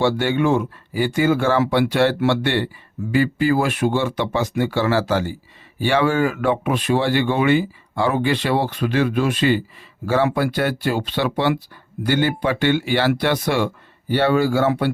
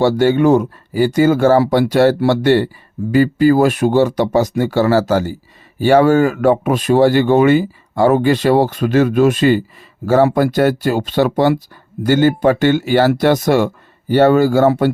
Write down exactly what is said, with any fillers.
व देगलूर येथील ग्रामपंचायतमध्ये बी पी व शुगर तपासणी करण्यात आली। यावेळी डॉक्टर शिवाजी गवळी, आरोग्यसेवक सुधीर जोशी, ग्रामपंचायतचे उपसरपंच दिलीप पाटील यांच्यासह यावेळी ग्रामपंचायत